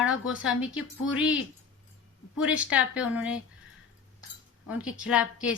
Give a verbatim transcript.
गोस्वामी की पूरी पूरे स्टाफ पे उन्होंने उनके खिलाफ केस